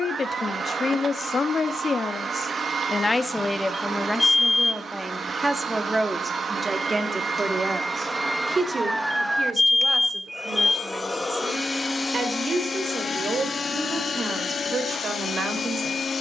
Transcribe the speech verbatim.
between treeless, sunlit Sierras and isolated from the rest of the world by impassable roads and gigantic cordilleras, Quito appears to us of the commercial nineties as useless as the old feudal towns perched on the mountains